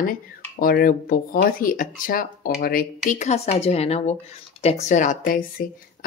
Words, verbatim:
और बहुत ही अच्छा और एक तीखा सा जो है ना वो टेक्सचर आता है इससे।